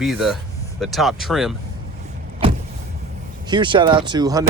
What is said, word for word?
be the, the top trim. Huge shout out to Hyundai